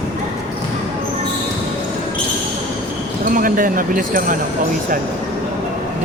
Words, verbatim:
Pero maganda yan, mabilis kang ano, pawisan.